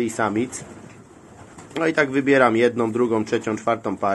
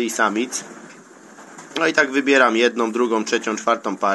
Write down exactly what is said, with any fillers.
i samic. No i tak wybieram jedną, drugą, trzecią, czwartą parę.